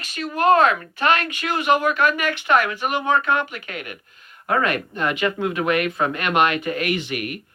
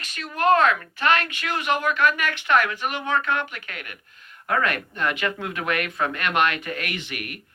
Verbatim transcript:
Makes you warm. Tying shoes I'll work on next time. It's a little more complicated. All right, uh, Jeff moved away from M I to A Z.